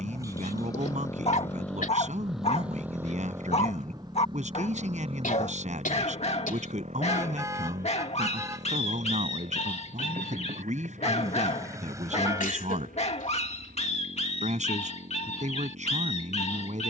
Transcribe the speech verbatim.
venerable monkey, who had looked so knowing in the afternoon, was gazing at him with a sadness which could only have come from a thorough knowledge of all the grief and doubt that was in his heart. Grasses, but they were charming in the way